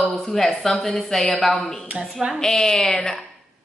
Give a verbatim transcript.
who has something to say about me. That's right. And